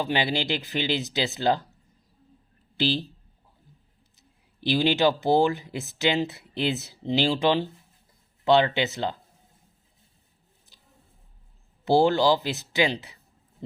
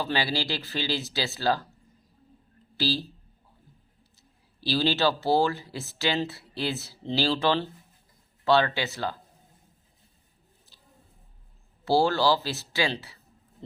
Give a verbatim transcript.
of magnetic field is Tesla. T. Unit of pole strength is Newton per Tesla. Pole of strength